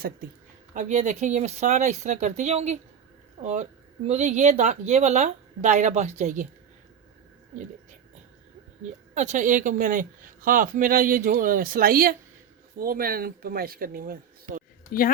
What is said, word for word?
सकती। अब ये देखें, ये मैं सारा इस तरह करती जाऊंगी और मुझे ये दा ये वाला दायरा बस चाहिए। ये देखें, ये अच्छा एक मैंने हाफ मेरा ये जो सिलाई है वो मैंने पैमाइश करनी है। यहाँ